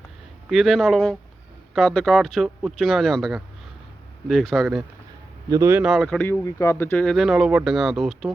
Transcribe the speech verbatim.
ਇਹਦੇ ਨਾਲੋਂ ਕੱਦ ਕਾਠ 'ਚ ਉੱਚੀਆਂ ਜਾਂਦੀਆਂ, ਦੇਖ ਸਕਦੇ ਆ। ਜਦੋਂ ਇਹ ਨਾਲ ਖੜੀ ਹੋਊਗੀ ਕੱਦ 'ਚ ਇਹਦੇ ਨਾਲੋਂ ਵੱਡੀਆਂ ਦੋਸਤੋ।